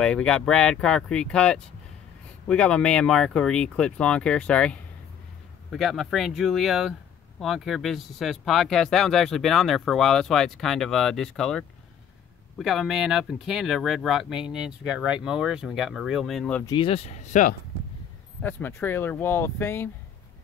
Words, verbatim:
We got Brad, Concrete Cuts. We got my man Mark over at Eclipse Lawn Care, sorry. We got my friend Julio, Lawn Care Business Success Podcast. That one's actually been on there for a while, that's why it's kind of uh, discolored. We got my man up in Canada, Red Rock Maintenance. We got Right Mowers, and we got my Real Men Love Jesus. So, that's my trailer wall of fame.